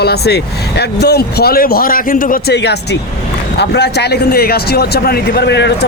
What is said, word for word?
ফল আছে, একদম ফলে ভরা কিন্তু হচ্ছে এই গাছটি। আপনারা চাইলে কিন্তু এই গাছটি হচ্ছে আপনারা নিতে পারবেন। এটা হচ্ছে